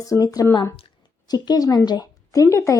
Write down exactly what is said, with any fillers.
ಸುಮಿತ್ರಮ್ಮ, ಚಿಕ್ಕೇಜ್ಮನ್ರೆ ತಿಂಡಿ ತಯಾರು